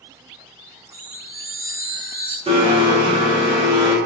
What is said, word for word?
(no speech)